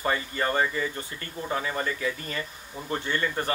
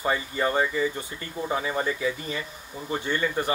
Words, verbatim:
file किया हुआ है कि जो सिटी कोर्ट आने वाले कैदी हैं उनको जेल इंतज़ार